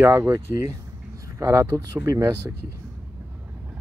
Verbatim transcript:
água aqui, ficará tudo submerso aqui.